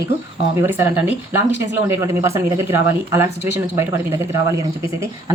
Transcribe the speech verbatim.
మీకు వివరిస్తారంటండి. Long distance లో ఉండేటువంటి మీ పర్సన్ మీ దగ్గరికి రావాలి, అలాంటి సిచువేషన్ నుంచి బయటపడి మీ దగ్గరికి రావాలి అని చెప్పేసి అయితే